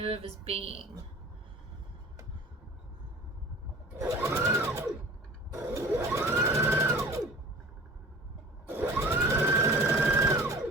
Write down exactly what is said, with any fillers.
of his being.